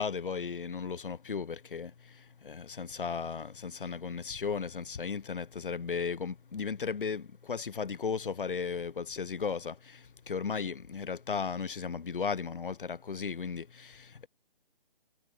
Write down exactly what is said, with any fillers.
poi non lo sono più perché eh, senza, senza una connessione, senza internet sarebbe, com- diventerebbe quasi faticoso fare qualsiasi cosa, che ormai in realtà noi ci siamo abituati, ma una volta era così, quindi